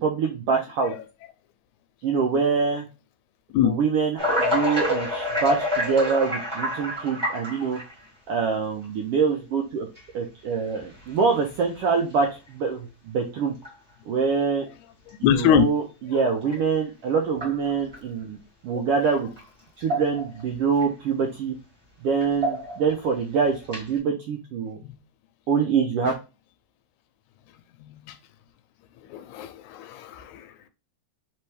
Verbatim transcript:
public bathhouse, you know, where Mm. women go and bath together with little kids, and you know, um, the males go to a, a, a more of a central bath b- bedroom where you That's wrong. know, yeah, women, a lot of women in will gather with children below puberty. Then, then for the guys from puberty to old age, you have